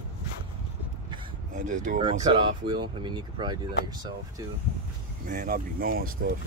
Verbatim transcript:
I just do it or myself. Cut off wheel. I mean, you could probably do that yourself too. Man, I'll be knowing stuff.